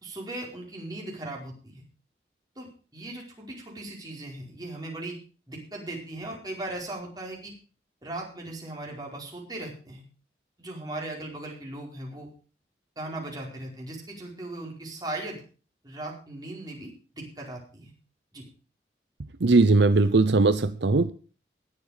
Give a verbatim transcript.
तो सुबह उनकी नींद खराब होती है। तो ये जो छोटी-छोटी सी चीज़ें हैं, ये हमें बड़ी दिक्कत देती हैं और कई बार ऐसा होता है कि रात में जैसे हमारे बाबा सोते रहते हैं, जो हमारे अगल-बगल के लोग हैं वो गाना बजाते रहते हैं, जिसके चलते हुए उनकी शायद रात की नींद में भी दिक्कत आती है। जी। जी, जी, मैं बिल्कुल समझ सकता हूँ।